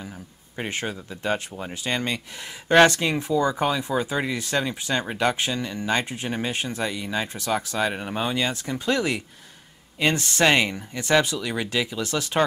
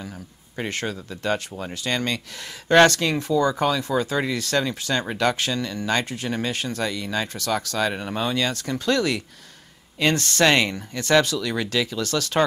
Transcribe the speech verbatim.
I'm pretty sure that the Dutch will understand me. They're asking for, calling for a thirty to seventy percent reduction in nitrogen emissions, that is nitrous oxide and ammonia. It's completely insane. It's absolutely ridiculous. Let's talk